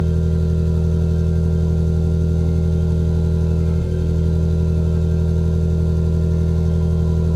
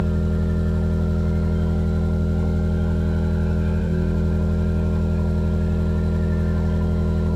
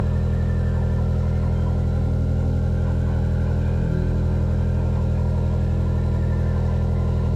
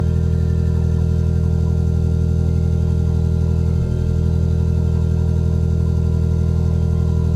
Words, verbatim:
(no speech)